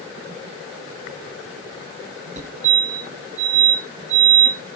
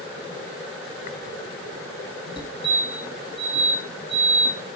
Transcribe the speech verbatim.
(no speech)